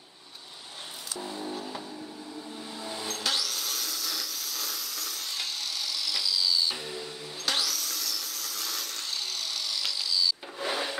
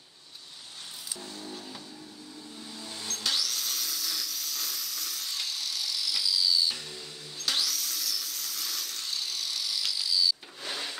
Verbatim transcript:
(no speech)